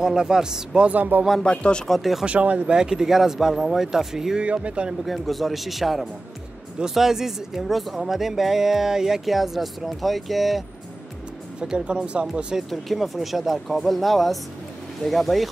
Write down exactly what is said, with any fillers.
لفرس بازم با من بکتاش قاطع خوش آمدید به یکی دیگر از برنامه‌های تفریحی یا میتونیم بگویم گزارشی شهر ما. دوستان عزیز، امروز آمدیم به یکی از رستوران هایی که فکر کنم سمبوسه ترکی مفروشه در کابل نو است. دیگه به این